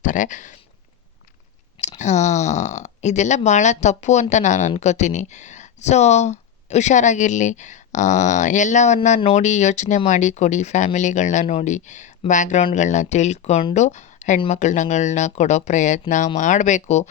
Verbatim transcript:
ಹಾಕ್ತಾರೆ. ಇದೆಲ್ಲ ಭಾಳ ತಪ್ಪು ಅಂತ ನಾನು ಅನ್ಕೋತೀನಿ. ಸೊ ಹುಷಾರಾಗಿರಲಿ, ಎಲ್ಲವನ್ನ ನೋಡಿ ಯೋಚನೆ ಮಾಡಿ ಕೊಡಿ. ಫ್ಯಾಮಿಲಿಗಳನ್ನ ನೋಡಿ, ಬ್ಯಾಕ್ಗ್ರೌಂಡ್ಗಳನ್ನ ತಿಳ್ಕೊಂಡು ಹೆಣ್ಮಕ್ಳನ್ನಗಳನ್ನ ಕೊಡೋ ಪ್ರಯತ್ನ ಮಾಡಬೇಕು.